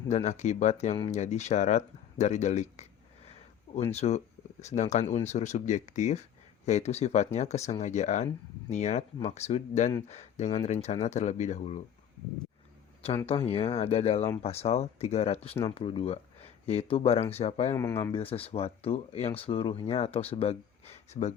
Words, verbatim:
dan akibat yang menjadi syarat dari delik. Unsur, sedangkan unsur subjektif yaitu sifatnya kesengajaan, niat, maksud, dan dengan rencana terlebih dahulu. Contohnya ada dalam pasal tiga ratus enam puluh dua, yaitu barang siapa yang mengambil sesuatu yang seluruhnya atau sebag- sebagian